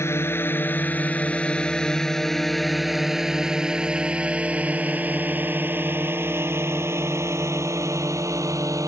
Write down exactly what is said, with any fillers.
(no speech)